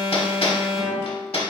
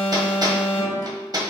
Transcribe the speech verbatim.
(no speech)